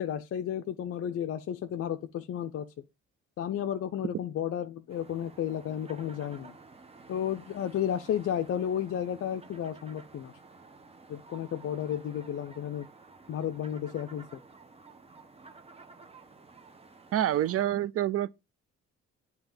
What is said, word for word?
রাজশাহী যেহেতু তোমার ওই যে রাজশাহীর সাথে ভারতের তো সীমান্ত আছে, তো আমি আবার কখনো এরকম বর্ডার এরকম একটা এলাকায় আমি কখনো যাইনি। তো আহ, যদি রাজশাহী যাই তাহলে ওই জায়গাটা একটু যাওয়া সম্ভব কিনা, যে কোনো একটা বর্ডারের দিকে গেলাম যেখানে ভারত বাংলাদেশে এক হয়েছে। হ্যাঁ, ওই জায়গাগুলো